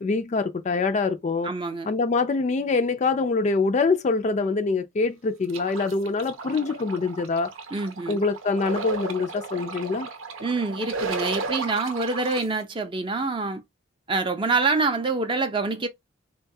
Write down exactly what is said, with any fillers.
வீக்கா இருக்கும், டயர்டா இருக்கும். ஆமாங்க. அந்த மாதிரி நீங்க என்னைக்காவது உங்களுடைய உடல் சொல்றத வந்து நீங்க கேட்டுருக்கீங்களா? இல்ல அது உங்கனால புரிஞ்சுக்க முடிஞ்சதா? ம்ஹ்ம். உங்களுக்கு அந்த அனுபவம் இருந்துச்சா சொல்றீங்களா? ம். இருக்குதுங்க. எப்படின்னா, ஒரு தடவ என்னாச்சு அப்படின்னா, அ ரொம்ப நாளா நான் வந்து உடல கவனிக்க